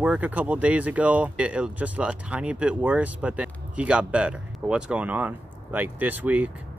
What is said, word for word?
work a couple days ago. It, it was just a tiny bit worse, but then he got better. But what's going on? Like this week,